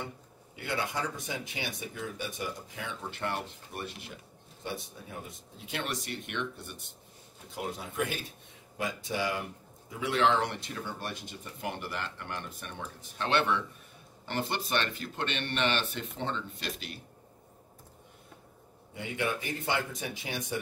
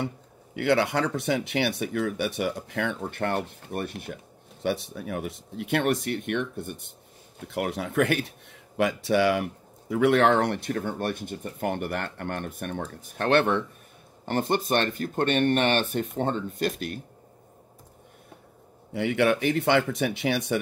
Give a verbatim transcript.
you got a hundred percent chance that you're that's a, a parent or child relationship. So that's, you know, there's you can't really see it here because it's the color's not great, but um, there really are only two different relationships that fall into that amount of centimorgans. However, on the flip side, if you put in uh, say four hundred fifty, you know, you got an eighty-five percent chance that